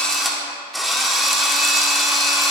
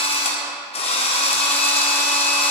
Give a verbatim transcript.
(no speech)